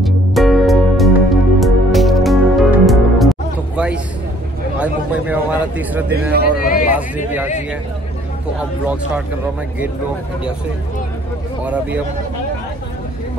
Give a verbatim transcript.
तो गाइस आज मुंबई में हमारा तीसरा दिन है और लास्ट डे भी आज ही है। तो अब ब्लॉग स्टार्ट कर रहा हूँ मैं गेट वे ऑफ इंडिया से। और अभी हम